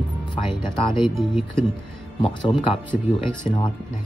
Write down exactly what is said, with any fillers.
ไฟ Data ได้ดีขึ้นเหมาะสมกับ ซี พี ยู Exynos